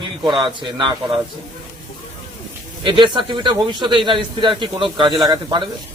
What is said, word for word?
বিল করা আছে না করা আছে। এই ডেথ সার্টিফিকেট ভবিষ্যতে এই নারী স্ত্রী আর কি কোনো কাজে লাগাতে পারবে?